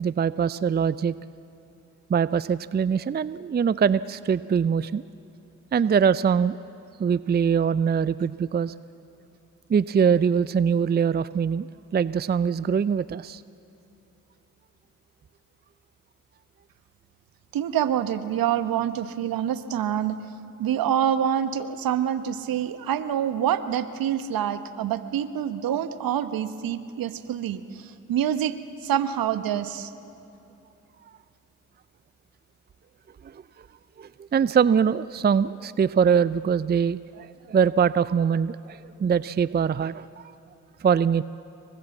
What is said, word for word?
They bypass the logic, bypass explanation, and you know connect straight to emotion. And there are songs we play on uh, repeat because each uh, reveals a new layer of meaning, like the song is growing with us. Think about it. We all want to feel understand. We all want to, someone to say, I know what that feels like, uh, but people don't always see it as fully. Music somehow does. And some you know songs stay forever because they were part of moment that shape our heart, falling it